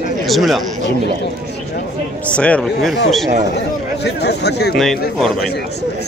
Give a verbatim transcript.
جملة جملة الصغير بالكبير كلشي. اثنين وأربعين.